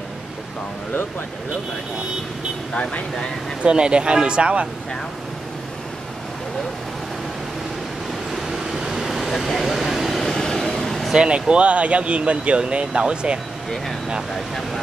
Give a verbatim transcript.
Còn lướt qua chạy lướt rồi. Đời mấy đời trên này đời hai mươi sáu à. Chạy lướt. Chạy xe này của giáo viên bên trường này đổi xe. Vậy hả? À.